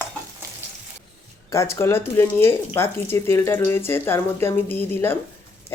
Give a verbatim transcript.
কাঁচকলা তুলে নিয়ে বাকি যে তেলটা রয়েছে তার মধ্যে আমি দিয়ে দিলাম